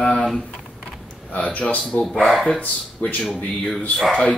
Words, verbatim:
Um, adjustable brackets, which will be used for tight